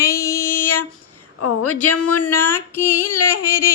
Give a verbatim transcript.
ओ जमुना की लहरें